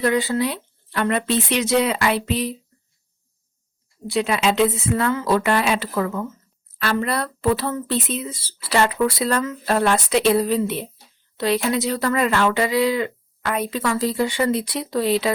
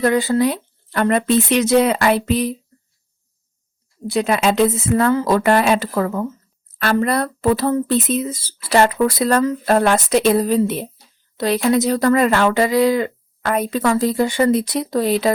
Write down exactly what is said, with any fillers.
কনফিগারেশনে আমরা পিসির যে আইপি যেটা অ্যাড্রেস দিয়েছিলাম ওটা অ্যাড করব। আমরা প্রথম পিসি স্টার্ট করছিলাম লাস্টে ইলেভেন দিয়ে, তো এখানে যেহেতু আমরা রাউটারের আইপি কনফিগারেশন দিচ্ছি তো এটা